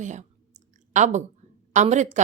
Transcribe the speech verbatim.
अब अमृत का